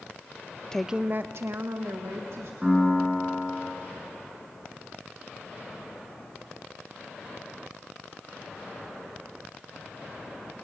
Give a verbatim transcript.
taking that town on their way to...